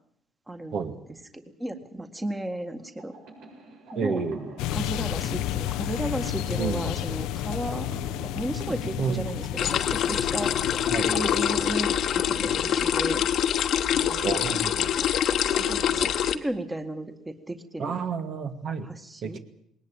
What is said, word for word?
あるんはい。ですけど、祖谷って、まあ、地名なんですけど、えのえ、神楽橋っていう神楽橋っていうのが、はい。その川、ものすごい渓谷じゃないんですけど、ちょっとしたはい。川の水に架かった橋で、あの、あすごい鶴みたいなのででできてあ、るああ、はい。え、橋。き